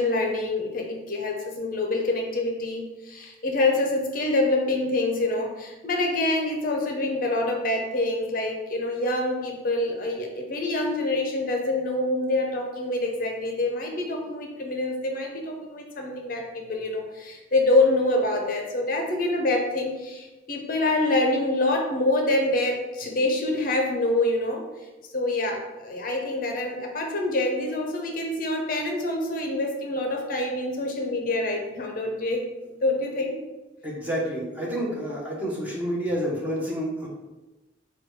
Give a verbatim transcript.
learning, it helps us in global connectivity, it helps us in skill developing things, you know. But again, it's also doing a lot of bad things, like, you know, young people, a, y- a very young generation doesn't know whom they are talking with exactly. They might be talking with criminals, they might be talking with something bad people, you know. They don't know about that. So that's again a bad thing. People are learning a lot more than that they should have know, you know. So yeah, I think that. And apart from Gen Z's also, we can see our parents also investing a lot of time in social media right now, don't you don't you think? Exactly. I think uh, I think social media is influencing